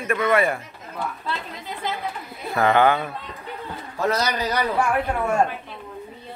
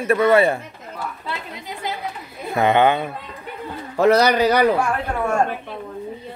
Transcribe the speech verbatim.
Pues vaya. Para que no te salga. Ajá. O lo da el regalo. Va, ahorita lo voy a dar.